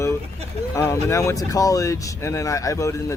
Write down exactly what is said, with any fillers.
Um, and then I went to college, and then I, I voted in the